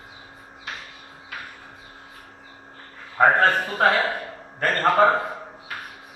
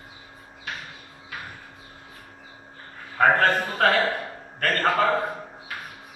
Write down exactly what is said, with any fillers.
heart lysis होता है, then यहाँ पर